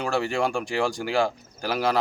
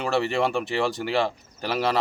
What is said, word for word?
కూడా విజయవంతం చేయవలసిందిగా తెలంగాణ